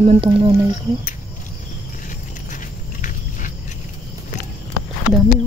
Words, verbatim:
naman tong nanay ko. Dami oh.